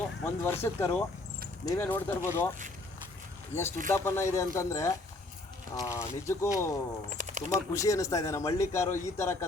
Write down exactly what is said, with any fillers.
ಒಂದು ವರ್ಷದ ಕರು ನೀವೇ ನೋಡ್ತಾ ಇರ್ಬೋದು ಎಷ್ಟು ಉದ್ದಾಪನ ಇದೆ ಅಂತಂದರೆ ನಿಜಕ್ಕೂ ತುಂಬ ಖುಷಿ ಅನ್ನಿಸ್ತಾ ಇದೆ. ನಮ್ಮ ಹಳ್ಳಿ ಕಾರು ಈ ಥರ